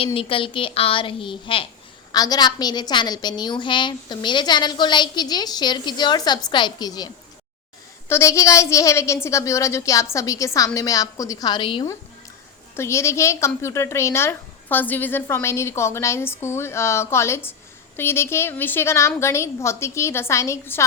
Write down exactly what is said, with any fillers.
निकल के आ रही है। अगर आप मेरे चैनल पे न्यू हैं तो मेरे चैनल को लाइक कीजिए, शेयर कीजिए और सब्सक्राइब कीजिए। तो देखिए गाइज, ये है वैकेंसी का ब्यौरा जो कि आप सभी के सामने मैं आपको दिखा रही हूँ। तो ये देखिए, computer trainer first division from any recognised school college. तो ये देखिए, विषय का नाम गणित, भौतिकी, रासायनिक